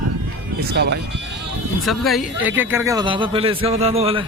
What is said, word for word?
इसका भाई इन सब का ही एक एक करके बता दो, पहले इसका बता दो पहले।